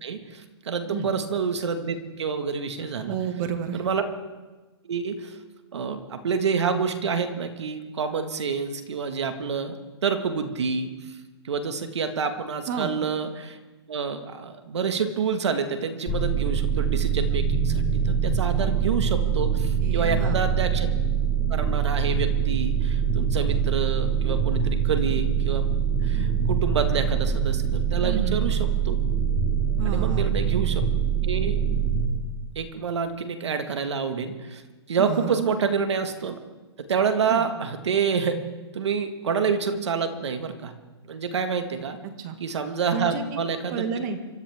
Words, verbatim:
नाही. कारण तो हं. पर्सनल श्रद्धेत किंवा वगैरे विषय झाला. हो, बरोबर. तर मला की अ, आपले जे ह्या गोष्टी आहेत ना, की कॉमन सेन्स किंवा जे आपलं तर्कबुद्धी किंवा जसं की आता आपण हां. आजकाल अ, अ, बरेचसे टूल्स आलेत तर त्यांची मदत घेऊ शकतो डिसिजन मेकिंगसाठी. तर त्याचा आधार घेऊ शकतो ओके. किंवा एखादा हां. त्या क्षेत्रात करणारा आहे व्यक्ती, तुमचा मित्र किंवा कोणीतरी कलीग किंवा कुटुंबातला एखादा सदस्य तर त्याला हं, हं. विचारू शकतो आणि मग हां. निर्णय घेऊ शकतो. हे एक मला आणखीन एक ॲड करायला आवडेल, की जेव्हा हां. खूपच मोठा निर्णय असतो ना, तर हं. त्यावेळेला ते तुम्ही कोणाला विचारून चालत नाही बरं का. म्हणजे काय माहिती आहे का, अच्छा. की समजा म्हणजे मी तुम्हाला एखादं कळलं नाही.